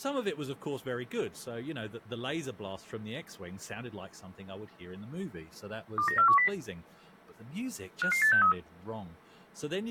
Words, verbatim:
Some of it was, of course, very good. So, you know, the, the laser blast from the X-Wing sounded like something I would hear in the movie. So that was that was pleasing. But the music just sounded wrong. So then